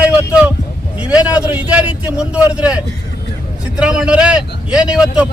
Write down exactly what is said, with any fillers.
ಇವತ್ತು ನೀವೇನಾದ್ರೂ ಇದೇ ರೀತಿ ಮುಂದುವರೆದ್ರೆ ಸಿದ್ದರಾಮಯ್ಯನವರೇ ಏನಿವತ್ತು